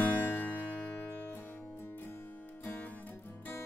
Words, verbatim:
(no speech)